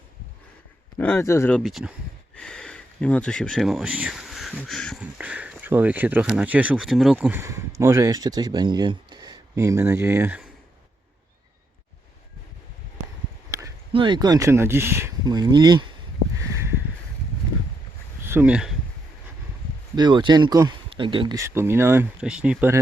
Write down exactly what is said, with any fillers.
No ale co zrobić, no. Nie ma co się przejmować. Już człowiek się trochę nacieszył w tym roku. Może jeszcze coś będzie. Miejmy nadzieję. No i kończę na dziś, moi mili. W sumie było cienko, tak jak już wspominałem wcześniej parę